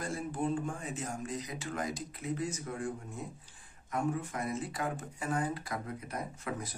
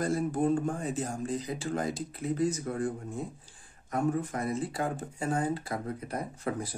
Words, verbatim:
covalent बोन्डमा यदि हामीले हेटेरोलाइटिक cleavage गर्यो भने हाम्रो फाइनली कार्बो एनायन कार्बोकेटायन फर्मेसन